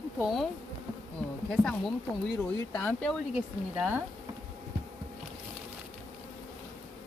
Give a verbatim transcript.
몸통, 어, 개상 몸통 위로 일단 빼 올리겠습니다.